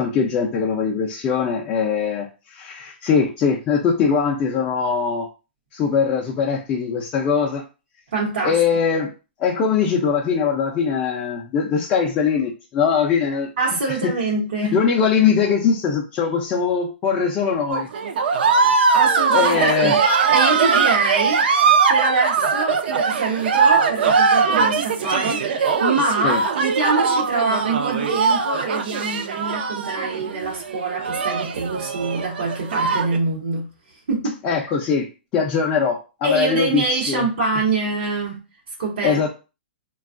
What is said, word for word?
anche gente che lo fa di pressione. E... Sì, sì, tutti quanti sono super, super happy di questa cosa. Fantastico. E, e come dici tu, alla fine, guarda, alla fine the, the sky is the limit, no? Alla fine, assolutamente. L'unico limite che esiste ce lo possiamo porre solo noi. Assolutamente. E, e io direi, per adesso, ti saluto, ma sentiamoci tra un po' di tempo che abbiamo da raccontare della scuola che stai mettendo su da qualche parte del mondo. Ecco, sì, ti aggiornerò. E io dei miei champagne scoperti. Esatto.